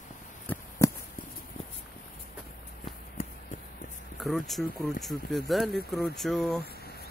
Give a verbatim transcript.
Кручу, кручу, педали кручу.